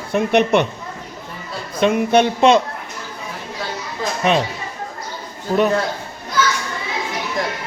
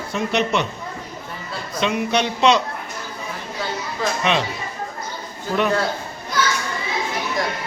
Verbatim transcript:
संकल्प संकल्प हां पुढं